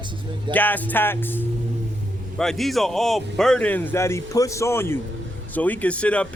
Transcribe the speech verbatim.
gas tax. Right? These are all burdens that he puts on you so he can sit up